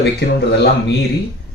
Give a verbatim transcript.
வைக்கணும்ன்றதெல்லாம் மீறி